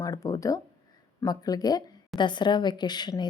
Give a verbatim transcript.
ಮಾಡ್ಬೋದು. ಮಕ್ಕಳಿಗೆ ದಸರಾ ವೆಕೇಷನ್